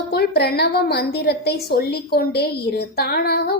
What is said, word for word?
உனக்குள் பிரணவ மந்திரத்தை சொல்லிக்கொண்டே இரு. தானாக